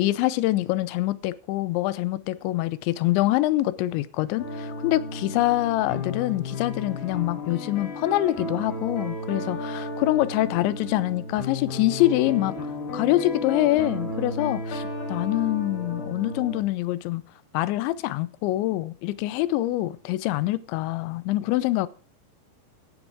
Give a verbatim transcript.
이 사실은 이거는 잘못됐고 뭐가 잘못됐고 막 이렇게 정정하는 것들도 있거든. 근데 기사들은 기자들은 그냥 막 요즘은 퍼날르기도 하고 그래서 그런 걸 잘 다뤄주지 않으니까 사실 진실이 막 가려지기도 해. 그래서 나는 어느 정도는 이걸 좀 말을 하지 않고 이렇게 해도 되지 않을까. 나는 그런 생각